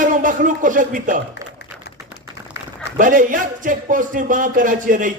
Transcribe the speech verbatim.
makhluk koşak bita. Bale yak check post ma Karachi nahi